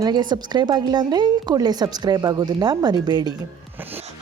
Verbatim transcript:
ನನಗೆ ಸಬ್ಸ್ಕ್ರೈಬ್ ಆಗಿಲ್ಲ ಅಂದರೆ ಕೂಡಲೇ ಸಬ್ಸ್ಕ್ರೈಬ್ ಆಗೋದನ್ನು ಮರಿಬೇಡಿ.